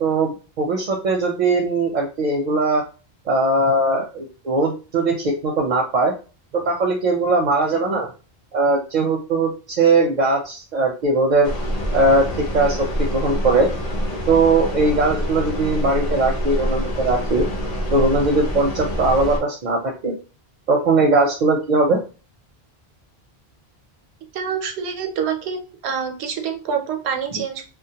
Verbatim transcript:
তো ভবিষ্যতে যদি উম, আর কি এগুলা আহ রোদ যদি ঠিক মতো না পায়, তো তাহলে কি এগুলা মারা যাবে না? আহ, যেহেতু হচ্ছে গাছ আর কি রোদের আহ ঠিকঠাক শক্তি গ্রহণ করে। তো এই গাছগুলো যদি বাড়িতে রাখি, রুমের মধ্যে রাখি, তো রুমে যদি পর্যাপ্ত আলো বাতাস না থাকে, তখন এই গাছগুলো কি হবে? এটা আসলে তোমাকে আহ কিছুদিন পর পর পানি চেঞ্জ